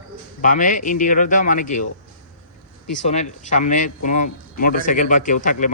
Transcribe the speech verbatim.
বামে ইন্ডিকেটর দেওয়া মানে কি, পিছনের সামনে কোনো মোটরসাইকেল বা কেউ থাকলে